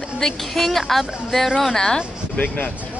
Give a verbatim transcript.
The king of Verona. The big nuts.